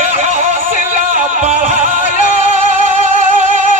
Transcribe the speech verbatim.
हौसला बढ़ाया